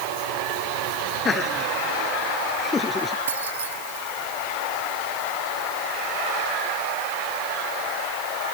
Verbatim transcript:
(no speech)